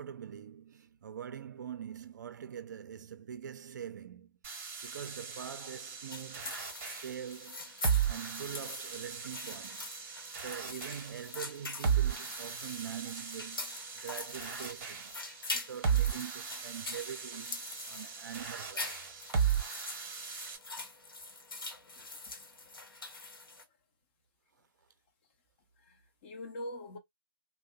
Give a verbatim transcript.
Comfortably, avoiding ponies altogether is the biggest saving because the path is smooth, paved, and full of resting points. So even elderly people often manage this gradual pacing without needing to spend heavily on animal rides. You know